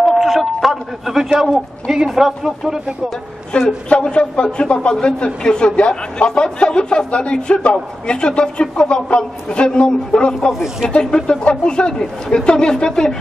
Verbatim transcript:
Bo przyszedł pan z Wydziału nie infrastruktury, tylko że cały czas pan, trzyma pan ręce w kieszeniach, a pan cały czas dalej trzymał. Jeszcze dowcipkował pan ze mną rozmowy. Jesteśmy tym oburzeni. To niestety